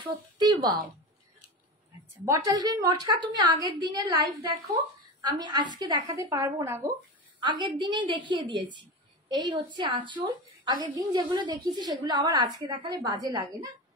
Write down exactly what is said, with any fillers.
সত্যি ওয়াও। আচ্ছা bottle green মটকা তুমি আগের দিনের লাইভ দেখো, আমি আজকে দেখাতে পারবো না গো, আগের দিনেই দেখিয়ে দিয়েছি। এই হচ্ছে আঁচল, আগের দিন যেগুলো দেখিয়েছি সেগুলো আবার আজকে দেখালে বাজে লাগে না।